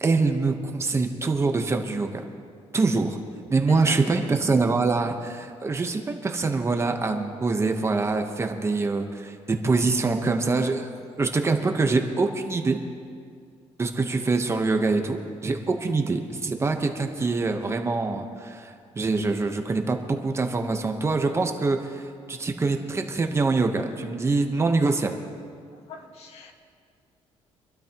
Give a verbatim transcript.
Elle me conseille toujours de faire du yoga. Toujours. Mais moi, je suis pas une personne, voilà. Je suis pas une personne, voilà, à me poser, voilà, à faire des, euh, des positions comme ça. Je, je te cache pas que j'ai aucune idée de ce que tu fais sur le yoga et tout. J'ai aucune idée. C'est pas quelqu'un qui est euh, vraiment. j'ai- Je, je, je connais pas beaucoup d'informations. Toi, je pense que tu t'y connais très très bien en yoga. Tu me dis non négociable.